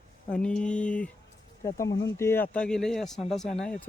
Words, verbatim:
आणि ते आता म्हणून ते आता गेले संडास आहे ना याचं